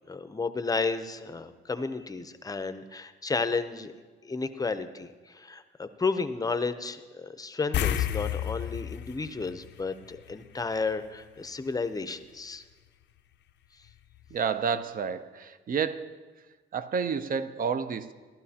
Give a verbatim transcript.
uh, mobilize uh, communities, and challenge inequality, uh, proving knowledge uh, strengthens not only individuals but entire uh, civilizations. Yeah, that's right. Yet, after you said all this,